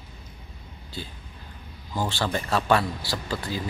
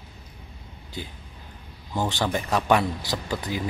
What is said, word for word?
Mau sampai kapan seperti ini?